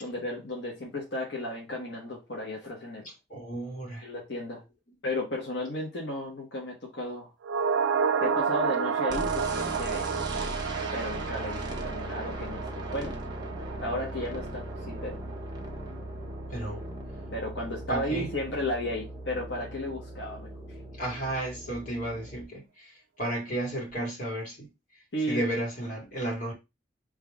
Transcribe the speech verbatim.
donde, real, donde siempre está que la ven caminando por ahí atrás en, el, en la tienda. Pero personalmente no, nunca me ha tocado. He pasado de noche ahí, pero nunca la he visto caminar o que no esté. Bueno, ahora que ya no está, pues sí, pero... Pero, pero cuando estaba ahí siempre la vi ahí. Pero ¿para qué le buscaba mejor? Ajá, eso te iba a decir que... ¿Para qué acercarse a ver si, sí. si de veras en la, en la noche?